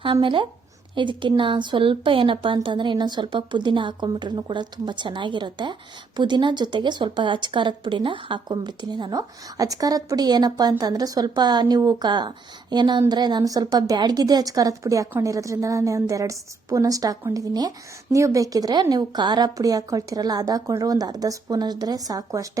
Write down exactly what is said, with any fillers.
ಆಮೇಲೆ ಇದಕ್ಕಿನ್ನ ಸ್ವಲ್ಪ ಏನಪ್ಪ ಅಂತಂದರೆ ಇನ್ನೊಂದು ಸ್ವಲ್ಪ ಪುದೀನ ಹಾಕ್ಕೊಂಬಿಟ್ರೂ ಕೂಡ ತುಂಬ ಚೆನ್ನಾಗಿರುತ್ತೆ. ಪುದೀನ ಜೊತೆಗೆ ಸ್ವಲ್ಪ ಅಚ್ಕಾರದ ಪುಡಿನ ಹಾಕ್ಕೊಂಡ್ಬಿಡ್ತೀನಿ ನಾನು. ಅಚ್ಕಾರದ ಪುಡಿ ಏನಪ್ಪ ಅಂತಂದರೆ ಸ್ವಲ್ಪ ನೀವು ಕಾ ಏನೋ ಅಂದರೆ ನಾನು ಸ್ವಲ್ಪ ಬ್ಯಾಡಗಿದೆ ಅಚ್ಕಾರದ ಪುಡಿ ಹಾಕ್ಕೊಂಡಿರೋದ್ರಿಂದ ನಾನು ಒಂದು ಎರಡು ಸ್ಪೂನಷ್ಟು ಹಾಕ್ಕೊಂಡಿದ್ದೀನಿ. ನೀವು ಬೇಕಿದ್ರೆ ನೀವು ಖಾರ ಪುಡಿ ಹಾಕ್ಕೊಳ್ತೀರಲ್ಲ ಅದು ಹಾಕ್ಕೊಂಡ್ರೆ ಒಂದು ಅರ್ಧ ಸ್ಪೂನ್ ಆದರೆ ಸಾಕು ಅಷ್ಟೇ.